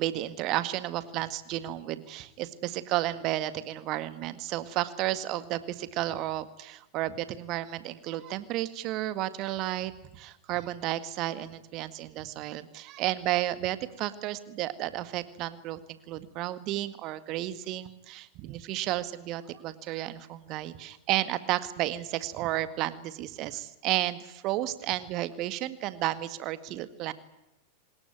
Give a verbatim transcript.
by the interaction of a plant's genome with its physical and biotic environment. So factors of the physical or, or a biotic environment include temperature, water, light, carbon dioxide, and nutrients in the soil. And bio- biotic factors that, that affect plant growth include crowding or grazing, beneficial symbiotic bacteria and fungi, and attacks by insects or plant diseases. And frost and dehydration can damage or kill plants.